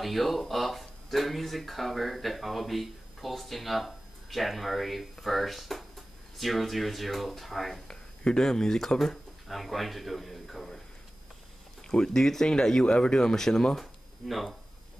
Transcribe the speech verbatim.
Video of the music cover that I'll be posting up January first, zero zero zero time. You're doing a music cover? I'm going to do a music cover. Do you think that you ever do a machinima? No.